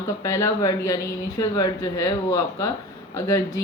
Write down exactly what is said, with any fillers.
का पहला वर्ड यानी इनिशियल वर्ड जो है वो आपका अगर जी